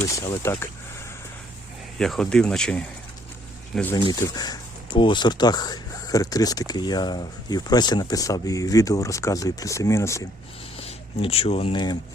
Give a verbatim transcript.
Але так я ходив, наче не замітив. По сортах характеристики я і в пресі написав, і в відео розказую плюси-мінуси. Нічого не